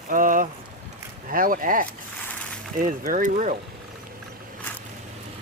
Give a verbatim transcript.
uh, how it acts is very real.